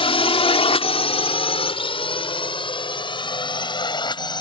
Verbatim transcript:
(no speech)